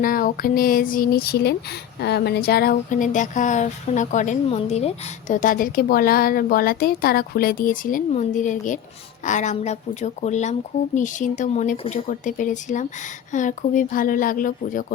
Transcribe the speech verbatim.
না ওখানে যিনি ছিলেন মানে যারা ওখানে দেখাশোনা করেন মন্দিরে, তো তাদেরকে বলার বলাতে তারা খুলে দিয়েছিলেন মন্দিরের গেট। আর আমরা পুজো করলাম, খুব নিশ্চিন্ত মনে পুজো করতে পেরেছিলাম, আর খুবই ভালো লাগলো পুজো।